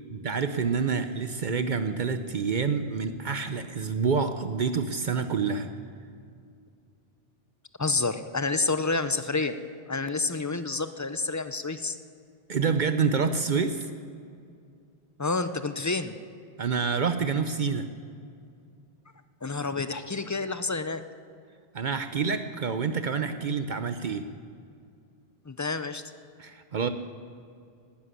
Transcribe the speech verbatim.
انت عارف ان انا لسه راجع من ثلاث ايام من احلى اسبوع قضيته في السنة كلها. هزر، انا لسه برضه راجع من سفريه. انا لسه من يومين بالظبط، انا لسه راجع من السويس. ايه ده بجد؟ انت رحت السويس؟ اه، انت كنت فين؟ انا رحت جنوب سيناء. يا نهار ابيض، احكي لي كده ايه اللي حصل هناك. انا هحكي لك وانت كمان احكي لي انت عملت ايه. انت تمام قشطه. خلاص.